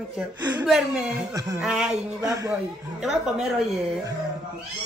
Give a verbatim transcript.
Duerme. Ay, mi baboy. Te va a comer hoy, eh.